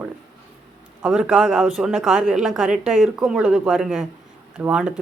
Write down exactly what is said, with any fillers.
அவருக்காக அவர் சொன்ன காரியம் எல்லாம் கரெக்டாக இருக்கும் பொழுது பாருங்கள் வானத்தில்